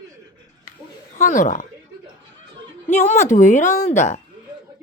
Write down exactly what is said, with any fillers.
하늘아, 니 엄마한테 왜 이러는데?